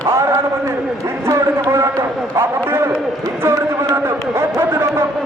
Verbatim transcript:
ആരാണ് മുന്നിൽ ഇഞ്ചോടിച്ച് പോരാട്ടം ആ കുട്ടികൾ ഇഞ്ചോടിച്ച് പോരാട്ടം ഒപ്പത്തിനൊപ്പം